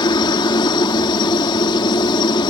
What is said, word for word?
(no speech)